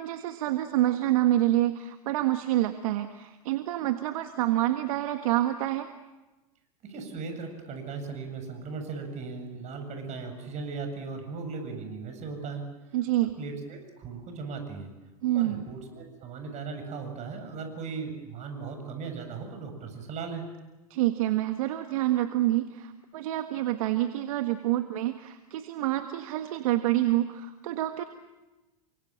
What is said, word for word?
जैसे शब्द समझना ना मेरे लिए बड़ा मुश्किल लगता है। इनका मतलब और सामान्य दायरा क्या होता है? देखिए, श्वेत रक्त कणिकाएं शरीर में संक्रमण से लड़ती हैं, लाल कणिकाएं ऑक्सीजन ले जाती हैं और हीमोग्लोबिन इन्हीं में से होता है। जी। और प्लेटलेट्स खून को जमाती हैं। और हुँ। रिपोर्ट्स में सामान्य दायरा लिखा होता है। अगर कोई मान बहुत कम या ज़्यादा हो तो डॉक्टर से सलाह लें। ठीक है, मैं ज़रूर ध्यान रखूँगी। मुझे आप ये बताइए कि अगर रिपोर्ट में किसी मान की हल्की गड़बड़ी हो, तो डॉक्टर